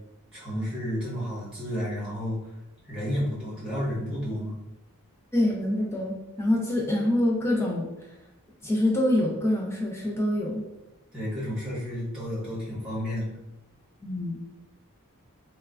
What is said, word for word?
城市这么好的资源，然后人也不多，主要人不多嘛。对，人不多，然后自然后各种其实都有，各种设施都有。对，各种设施都有，都挺方便的。嗯。